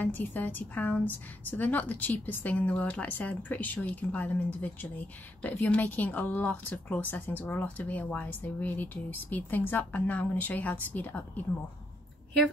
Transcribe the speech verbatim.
twenty, thirty pounds, so they're not the cheapest thing in the world. Like I said, I'm pretty sure you can buy them individually, but if you're making a lot of claw settings or a lot of E O Ys, they really do speed things up, and now I'm going to show you how to speed it up even more. Here